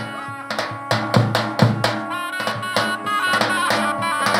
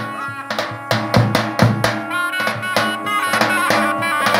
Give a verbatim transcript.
(no speech)